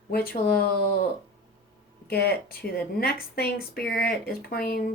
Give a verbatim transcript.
which will get to the next thing Spirit is pointing